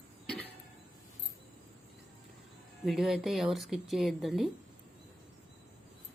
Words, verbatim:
Video అయితే ఎవరు skip చేయొద్దండి.